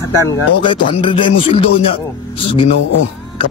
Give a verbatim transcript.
Okay, two hundred ay mo sweldo niya. Oh. Ginoo.